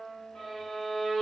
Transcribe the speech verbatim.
(no speech)